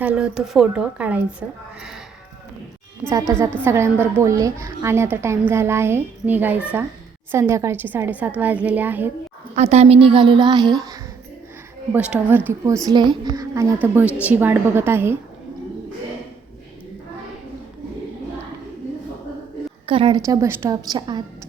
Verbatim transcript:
चालू होतं फोटो काढायचं. जाता जाता सगळ्यांबरोबर बोलले आणि आता टाईम झाला आहे निघायचा. संध्याकाळचे साडेसात वाजलेले आहेत. आता आम्ही निघालेलो आहे, बस स्टॉपवरती पोचले आणि आता बसची वाट बघत आहे. कराडच्या बस स्टॉपच्या आत